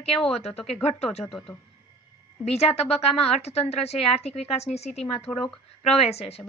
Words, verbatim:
કેવો હતો તો કે ઘટતો જતો હતો. બીજા તબક્કામાં અર્થતંત્ર છે આર્થિક વિકાસની સ્થિતિમાં થોડોક પ્રવેશે છે.